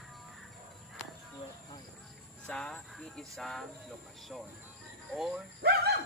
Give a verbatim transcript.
sa iisang lokasyon or